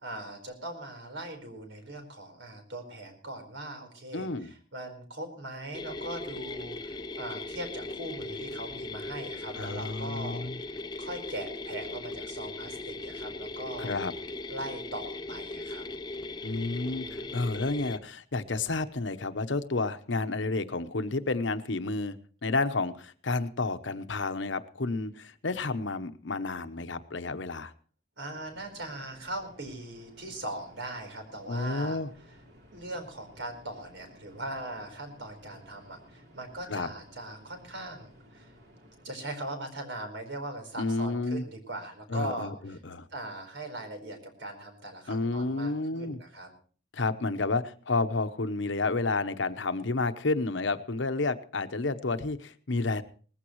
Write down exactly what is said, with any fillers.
อ่า จะต้องมาไล่ดูในเรื่องของ อ่า ตัวแผงก่อนว่า โอเค อืม มันครบไหม แล้วก็ดู อ่า เทียบจากคู่มือที่เขามีมาให้อะครับ อ๋แล้วเราก็อ ค่อยแกะแผงออกมาจากซองพลาสติกอะครับ แล้วก็ครับ ไล่ต่อไปอะครับ อืม เออ แล้วยังไง อยากจะทราบจังเลยครับว่า เจ้าตัวงานอดิเรกของคุณที่เป็นงานฝีมือในด้านของการต่อกันพาตรงนี้ครับ คุณได้ทำมา มานานไหมครับ ระยะเวลา? อ่า น่าจะเข้าปีที่ สอง ได้ครับ แต่วอ๋่าอ เรื่องของการต่อเนี่ย หรือว่าขั้นตอนการทำอะ มันก็จคระ ับ จะค่อนข้าง จะใช้คำว่าพัฒนาไหม เรียกว่ามันซอืับซ้อนม ขึ้นดีกว่า แล้วเอก็ อ ๆ ๆ ๆ อ่า ให้รายละเอียดกับการทำแต่ละอขืั้นตอนมากขึ้ม นน่ะครับ ครับ เหมือนกับว่า พอ พอคุณมีระยะเวลาในการทำที่มากขึ้น เหมือนกับคุณก็จะเลือก อาจจะเลือกตัวที่มีราย